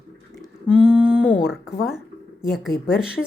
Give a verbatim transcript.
Морква. Який перший